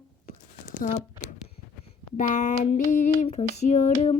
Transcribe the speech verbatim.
Hop. Ben birim taşıyorum.